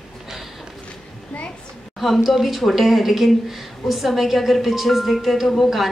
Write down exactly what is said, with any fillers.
next, हम तो अभी छोटे हैं लेकिन उस समय के अगर पिक्चर्स देखते हैं तो वो गाने